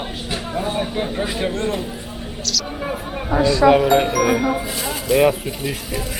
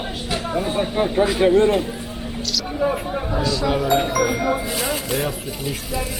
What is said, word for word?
Kalite buyurun. Biraz daha böyle e, beyaz sütlü işte.